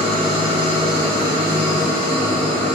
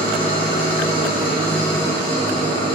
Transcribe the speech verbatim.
(no speech)